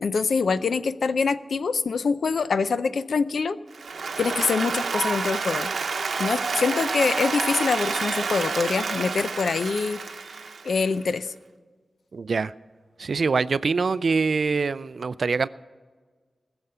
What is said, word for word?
Entonces igual tienen que estar bien activos, no es un juego, a pesar de que es tranquilo, tienes que hacer muchas cosas dentro del juego. No, siento que es difícil aburrirse en ese juego, podrías meter por ahí el interés. Ya. Sí, sí, igual yo opino que me gustaría cambiar